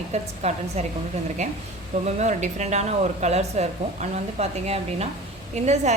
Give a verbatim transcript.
இக்கட்ஸ் cotton sari கொண்டு வந்திருக்கேன். ரொம்பவே ஒரு டிஃப்ரெண்ட்டான ஒரு கலர்ஸில் இருக்கும். அண்ட் வந்து பார்த்திங்க அப்படின்னா இந்த